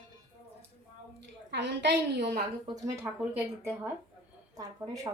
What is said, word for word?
এমনটাই নিয়ম, আগে প্রথমে ঠাকুরকে দিতে হয়, তারপরে সব